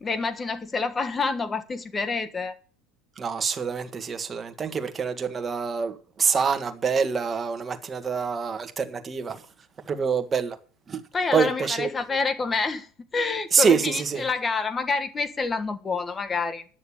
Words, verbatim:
Beh, immagino che se la faranno parteciperete. No, assolutamente sì, assolutamente. Anche perché è una giornata sana, bella, una mattinata alternativa. È proprio bella. Poi Poi allora mi farei piace. sapere com'è, come Sì, sì, sì, finisce sì. la gara. Magari questo è l'anno buono, magari.